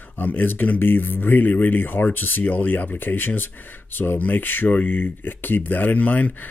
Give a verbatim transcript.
Um, it's going to be really, really hard to see all the applications. So make sure you keep that in mind.